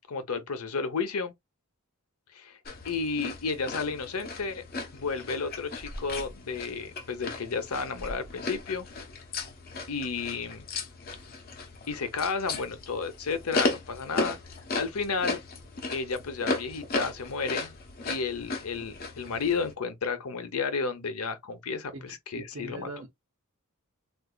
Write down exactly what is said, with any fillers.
como todo el proceso del juicio. Y, y ella sale inocente, vuelve el otro chico de, pues, del que ella estaba enamorada al principio, y, y se casan, bueno, todo, etcétera, no pasa nada. Al final, ella pues ya viejita se muere, y el, el, el marido encuentra como el diario donde ella confiesa pues que sí lo mató.